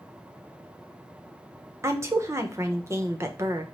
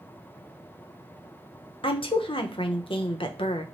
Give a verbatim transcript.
I'm too high for any game but Burr.